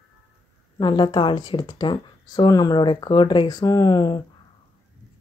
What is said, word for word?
நல்லா தாளித்து எடுத்துட்டேன். ஸோ நம்மளோட கர்ட் ரைஸும்